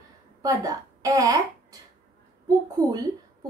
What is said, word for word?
ಪದ. ಆಟ್, ಪುಕುಲ್,